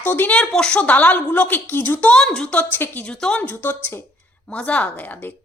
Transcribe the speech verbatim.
এতদিনের পোষ্য দালালগুলোকে কি জুতন জুতোচ্ছে কি জুতন জুতোচ্ছে মজা আ গয়া দেখ।